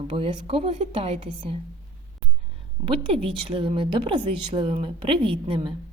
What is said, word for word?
Обов'язково вітайтеся. Будьте вічливими, доброзичливими, привітними.